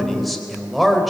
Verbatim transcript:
in large